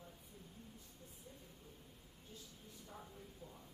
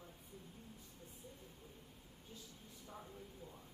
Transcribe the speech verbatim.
But for you specifically, just, just start where you are.